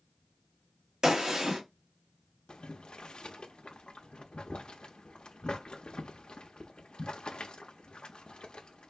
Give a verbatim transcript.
(no speech)